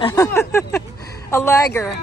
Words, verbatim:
A lagger.